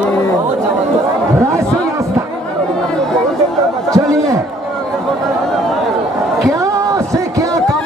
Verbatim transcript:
राशि रास्ता। चलिए क्या से क्या काम